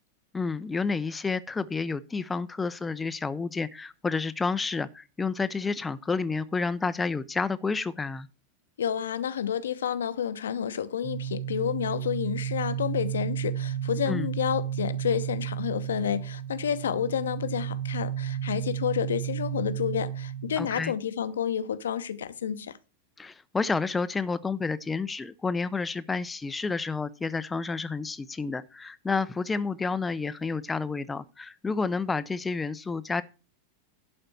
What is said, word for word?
嗯，有哪一些特别有地方特色的这个小物件或者是装饰啊，用在这些场合里面会让大家有家的归属感啊？有啊，那很多地方呢会用传统的手工艺品，比如苗族银饰啊、东北剪纸、福建嗯，木雕、剪缀，现场很有氛围。那这些小物件呢，不仅好看，还寄托着对新生活的祝愿。你对哪 OK。种地方工艺或装饰感兴趣啊？我小的时候见过东北的剪纸，过年或者是办喜事的时候贴在窗上是很喜庆的。那福建木雕呢也很有家的味道。如果能把这些元素加